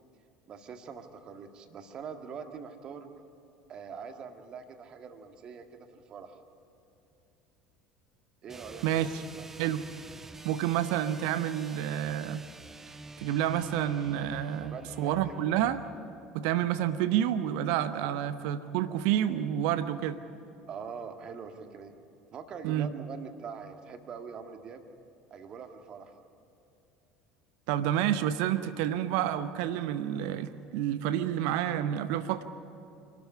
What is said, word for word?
بس لسه ما استقرتش. بس انا دلوقتي محتار، آه عايز اعمل لها كده حاجه رومانسيه كده في الفرح. ايه رايك؟ ماشي حلو. ممكن مثلا تعمل آه تجيب لها مثلا آه صورها كلها وتعمل مثلا فيديو ويبقى ده على في دخولكوا فيه وورد وكده. اه حلوه الفكره دي. بفكر اجيب لها امم المغني بتاعها، هي بتحب قوي عمرو دياب، اجيبه لها في الفرح. طب ده ماشي، بس لازم تتكلموا بقى وكلم ال- الفريق اللي معاه من قبلها بفترة.